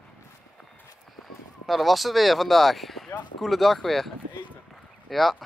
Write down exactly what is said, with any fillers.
Nou, dat was het weer vandaag. Ja. Coole dag weer. Even eten. Ja.